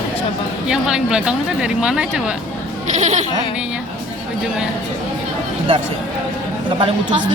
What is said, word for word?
Coba. Yang paling belakang itu dari mana coba? Ininya, ujungnya. Bentar sih. Yang paling ujung